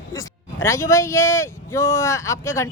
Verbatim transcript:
राजू भाई, ये जो आपके घंटे